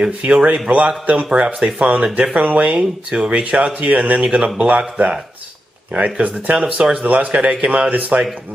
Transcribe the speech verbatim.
If you already blocked them, perhaps they found a different way to reach out to you, and then you're going to block that. Right? Because the Ten of Swords, the last card that came out, it's like